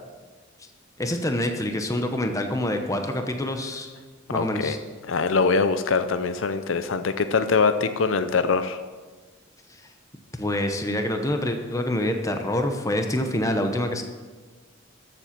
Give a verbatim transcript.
Ese está en Netflix, es un documental como de cuatro capítulos, más o Ok. menos. Ay, lo voy a buscar, también suena interesante. ¿Qué tal te va a ti con el terror? Pues mira que la última película que me vi de terror fue Destino Final, la última que